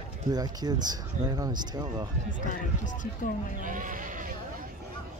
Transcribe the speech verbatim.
Look at that kid's right on his tail though. He's got it. Just keep going, my life.